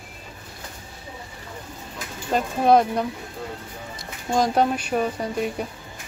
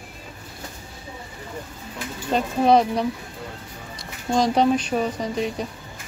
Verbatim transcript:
Так, ладно. Вон там еще, смотрите.